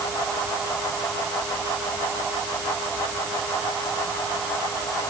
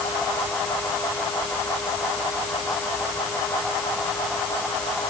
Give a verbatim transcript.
(no speech)